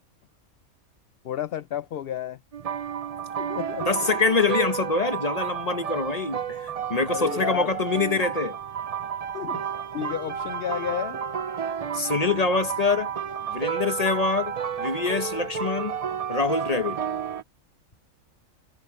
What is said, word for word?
थोड़ा सा टफ हो गया है। दस सेकंड में जल्दी आंसर दो यार, ज्यादा लंबा नहीं करो भाई, मेरे को अरे सोचने का मौका यार। तुम ही नहीं दे रहे थे। ठीक है, ऑप्शन क्या आ गया है? सुनील गावस्कर, वीरेंद्र सहवाग, वीवीएस लक्ष्मण, राहुल द्रविड़।